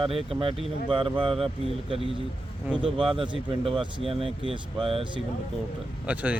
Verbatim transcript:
ਸਾਰੇ ਕਮੇਟੀ ਨੂੰ ਬਾਰ-ਬਾਰ ਅਪੀਲ ਕਰੀ ਜੀ। ਉਸ ਤੋਂ ਬਾਅਦ ਅਸੀਂ ਪਿੰਡ ਵਾਸੀਆਂ ਨੇ ਕੇਸ ਪਾਇਆ ਸਿਵਲ ਕੋਰਟ। ਅੱਛਾ ਜੀ।